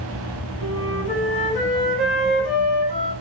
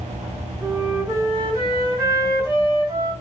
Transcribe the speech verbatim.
(no speech)